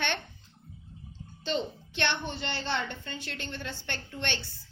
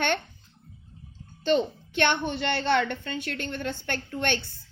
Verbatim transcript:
है, तो क्या हो जाएगा differentiating with respect to x,